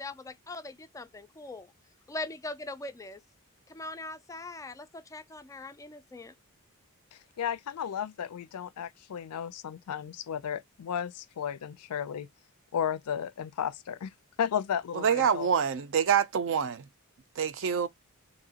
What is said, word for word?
I was like, oh, they did something cool. Let me go get a witness. Come on outside. Let's go check on her. I'm innocent. Yeah, I kind of love that we don't actually know sometimes whether it was Floyd and Shirley or the imposter. I love that little. Well, they got one. They got the one. They killed